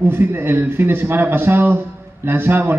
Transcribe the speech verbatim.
un fin de, el fin de semana pasado lanzamos